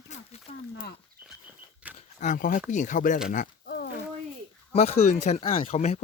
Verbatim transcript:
อ่านเขาให้ผู้หญิงเข้าไปได้เหรอนะเมื่อคืนฉันอ่านเขาไม่ให้